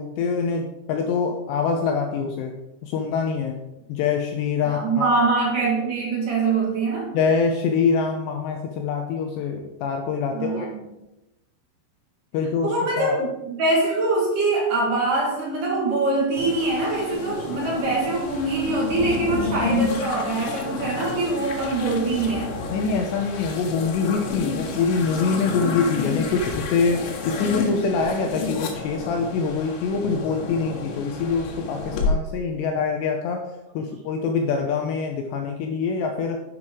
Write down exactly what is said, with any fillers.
होते ने पहले तो आवाज लगाती है उसे, वो सुनता नहीं है। जय श्री हाँ, राम मा, मामा कहती है, कुछ ऐसा बोलती है ना। जय श्री राम मामा ऐसे चिल्लाती है, उसे तार को हिलाते हाँ। हुए। फिर जो वो उसका मतलब वैसे तो उसकी आवाज मतलब वो बोलती ही नहीं है ना वैसे तो, मतलब वैसे वो गूंगी नहीं होती, लेकिन वो शायद अच्छा होता है, ऐसा कुछ है ना कि वो कभी बोलती ही नहीं है। नहीं नहीं ऐसा नहीं है, वो गूंगी ही थी, वो पूरी मूवी में गूंगी थी। यानी कुछ उसे इसीलिए तो उसे लाया गया था कि वो छः साल की हो गई थी, वो कुछ बोलती नहीं थी, तो इसीलिए उसको पाकिस्तान से इंडिया लाया गया था, कुछ कोई तो भी दरगाह में दिखाने के लिए या फिर